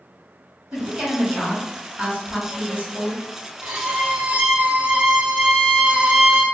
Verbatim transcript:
Could we get him a job? asked Patsy wistfully.